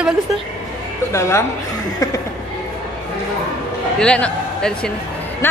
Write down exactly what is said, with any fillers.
Bagus tuh. Untuk dalam. Dilihat nak dari sini.